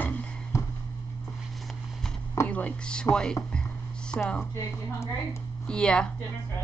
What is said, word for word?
you like swipe. So. Jake, you hungry? Yeah. Dinner's ready.